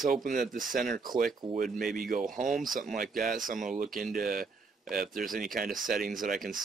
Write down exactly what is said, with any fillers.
hoping that the center click would maybe go home, something like that. So I'm going to look into if there's any kind of settings that I can